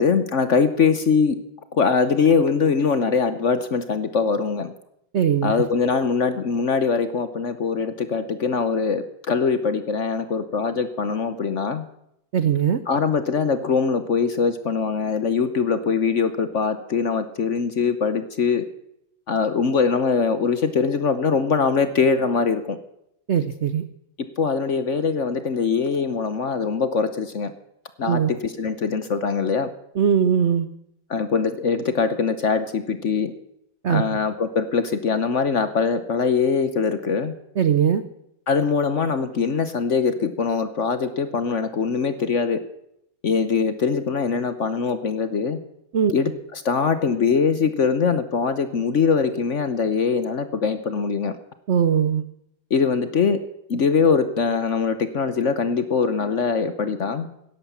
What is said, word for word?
ஆனா கைபேசி கு அதிலேயே வந்து இன்னும் நெறைய அட்வான்ஸ்மென்ட்ஸ் கண்டிப்பா வருங்க. சரிங்க. அதாவது கொஞ்ச நாள் முன்னாடி முன்னாடி வரைக்கும் அப்டின்னா, இப்போ ஒரு எடுத்துக்காட்டுக்கு நான் ஒரு கல்லூரி படிக்கிறேன். எனக்கு ஒரு ப்ராஜெக்ட் பண்ணணும் அப்டின்னா, சரிங்க. ஆரம்பத்தில அந்த Chromeல போய் சர்ச் பண்ணுவாங்க. இல்ல YouTubeல போய் வீடியோக்கள் பார்த்து நம்ம தெரிஞ்சு, படிச்சு அ ரொம்ப நம்ம ஒரு விஷயம் தெரிஞ்சுக்கணும் அப்டின்னா, ரொம்ப நாமளே தேடுற மாரி இருக்கும். சரி, சரி. இப்போ அதனுடைய வேலைகள வந்துட்டு இந்த ஏஐ மூலமா அது ரொம்ப குறைச்சிருச்சுங்க. இந்த ஓ! ஆர்டிபிஷியல் இன்டெலிஜென்ஸ் சொல்றாங்க இல்லையா? ம், ம். அ இப்போ இந்த எடுத்துக்காட்டுக்கு இந்த ChatGPT அ ஆமா. அப்புறம் Perplexity அந்த மாரி நான் பல பல ஏஐக்கள் இருக்கு. சரிங்க. அதன் மூலமா நமக்கு என்ன சந்தேகம் இருக்கு? இப்போ நான் ஒரு ப்ராஜெக்ட்டே பண்ணணும். எனக்கு ஒண்ணுமே தெரியாது. இது தெரிஞ்சுக்கணும்னா என்னென்ன பண்ணணும் அப்டிங்கிறது, ம். எடுத் ஸ்டார்ட்டிங் பேசிக்ல இருந்து அந்த ப்ராஜெக்ட் முடியிற வரைக்குமே அந்த ஏஐனால இப்ப கைட் பண்ண முடியுங்க. ஓ! இது வந்துட்டு இதுவே ஒரு த நம்மளோட டெக்னாலஜில கண்டிப்பா ஒரு நல்ல படிதான்.